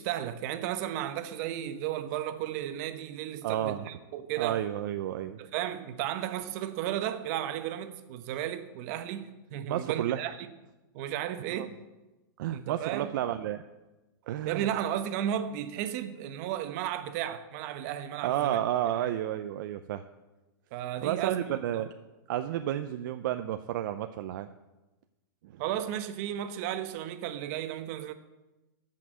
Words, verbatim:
مستهلك. يعني انت مثلا ما عندكش زي دول بره كل نادي ليه الاستاد اه، بتاعه وكده. ايوه ايوه ايوه. انت فاهم، انت عندك مثلا استاد القاهره ده بيلعب عليه بيراميدز والزمالك والاهلي مصر والبنك كلها. الاهلي ومش عارف ايه. انت مصر كلها فاهم. بتلعب عليه. يا ابني لا، انا قصدي كمان هو بيتحسب ان هو الملعب بتاعك، ملعب الاهلي ملعب اه الزمالك. اه، ايوه ايوه ايوه فاهم. فدي خلاص عايزين ازمه نبقى بصراحه. عايزين نبقى ننزل اليوم بقى، نبقى نتفرج على الماتش ولا حاجه. خلاص ماشي، في ماتش الاهلي وسيراميكا اللي جاي ده ممكن ننزل